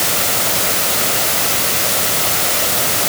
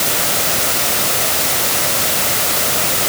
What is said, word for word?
(no speech)